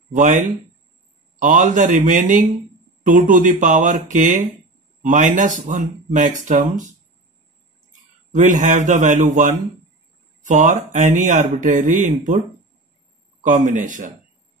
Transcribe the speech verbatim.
while all the remaining two to the power k minus one max terms will have the value one for any arbitrary input combination.